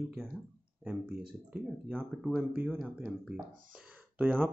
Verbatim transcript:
क्या है, M P है सिर्फ, ठीक है। यहाँ पे टू एम पी है और यहाँ पे एम पी है। तो यहाँ